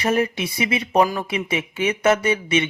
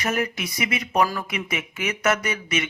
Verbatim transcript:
সালে টিসিবির পণ্য কিনতে ক্রেতাদের দীর্ঘ